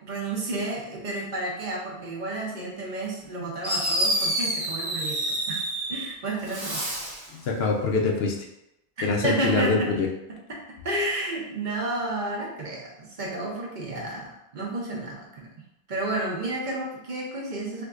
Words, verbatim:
renuncié, pero ¿y para qué? Ah, porque igual al siguiente mes lo votaron a todos porque se acabó el proyecto. ¿Puedes creerlo? Se acabó porque te fuiste. Eras el pilar del proyecto. No, no creo. Se acabó porque ya no funcionaba, creo. Pero bueno, mira qué, qué coincidencia